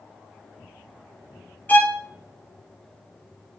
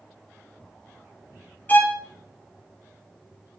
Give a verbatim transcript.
(no speech)